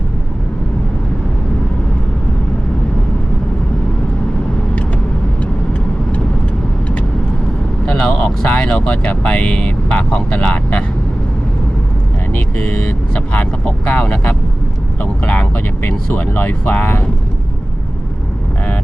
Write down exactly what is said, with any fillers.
ถ้าเราออกซ้ายเราก็จะไปปากคลองตลาดนะนี่คือสะพานพระปกเกล้านะครับตรงกลางก็จะเป็นสวนลอยฟ้า